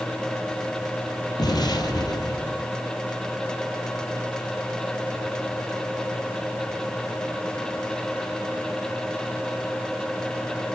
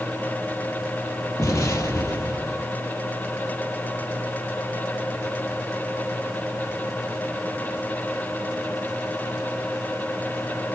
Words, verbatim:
(no speech)